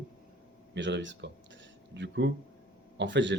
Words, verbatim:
mais je révise pas. Du coup, en fait, j'ai